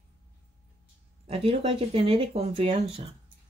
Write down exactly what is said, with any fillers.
Aquí lo que hay que tener es confianza.